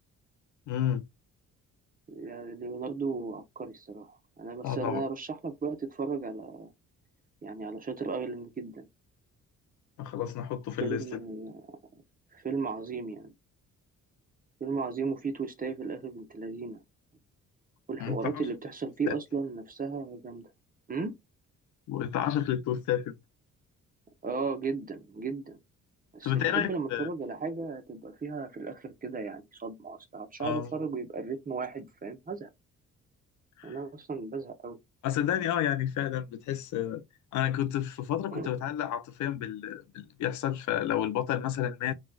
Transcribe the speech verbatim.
امم. يعني ليوناردو عبقري الصراحة. أنا اه بس أنا طبعا. أرشح لك بقى تتفرج على، يعني على شاتر ايلاند جدا. خلاص نحطه في فيلم الليست. فيلم عظيم يعني. فيلم عظيم وفيه تويستاية في الآخر بنت لذينة، والحوارات اللي بتحصل فيه أصلا نفسها جامدة. أمم؟ وتعشق للتوستات. اه جدا جدا. طب بس انت ايه رايك الفكرة لما في- اتفرج على حاجة تبقى فيها في الآخر كده يعني صدمة، أصلا مش هقعد اه اتفرج ويبقى الريتم واحد، فاهم؟ هزهق. أنا أصلا بزهق أوي. صدقني اه يعني فعلا بتحس. انا كنت في فتره كنت بتعلق عاطفيا بال... باللي بيحصل، فلو البطل مثلا مات